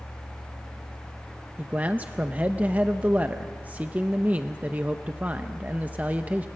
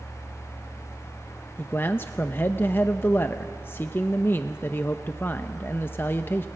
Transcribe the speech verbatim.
He glanced from head to head of the letter, seeking the means that he hoped to find, and the salutation